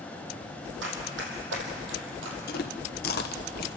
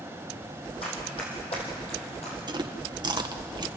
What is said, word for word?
(no speech)